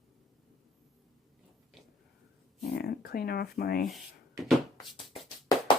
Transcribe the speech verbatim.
And clean off my